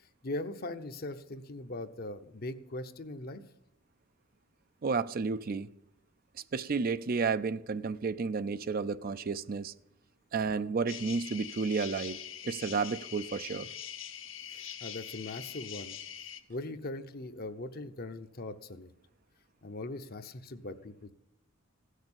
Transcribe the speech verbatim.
Do you ever find yourself thinking about the big question in life? Oh, absolutely. Especially lately, I've been contemplating the nature of the consciousness and what it means to be truly alive. It's a rabbit hole for sure. Uh, that's a massive one. What are you currently? Uh, what are your current thoughts on it? I'm always fascinated by people.